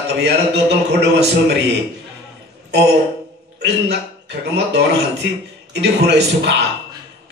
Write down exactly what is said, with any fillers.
qabyaalad dalka dhow soo mariyay oo cidna kagama doono hanti idinkuna isu kaca